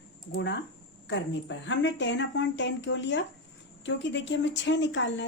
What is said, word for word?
गुणा करने पर। हमने टेन अपॉन टेन क्यों लिया? क्योंकि देखिए हमें छह निकालना है,